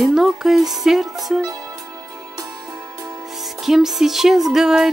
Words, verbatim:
Одинокое сердце, с кем сейчас говорить?